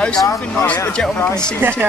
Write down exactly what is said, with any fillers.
Something nice that the gentleman can sing to.